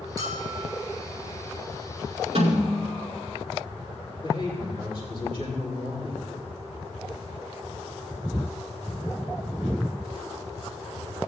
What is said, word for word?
The Hayden House was a general warning.